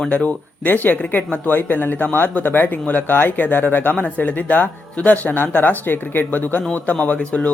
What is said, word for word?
ಕೊಂಡರು. ದೇಶೀಯ ಕ್ರಿಕೆಟ್ ಮತ್ತು ಐಪಿಎಲ್ನಲ್ಲಿ ತಮ್ಮ ಅದ್ಭುತ ಬ್ಯಾಟಿಂಗ್ ಮೂಲಕ ಆಯ್ಕೆದಾರರ ಗಮನ ಸೆಳೆದಿದ್ದ ಸುದರ್ಶನ್ ಅಂತಾರಾಷ್ಟ್ರೀಯ ಕ್ರಿಕೆಟ್ ಬದುಕನ್ನು ಉತ್ತಮವಾಗಿಸಲು